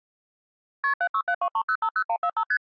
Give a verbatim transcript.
(no speech)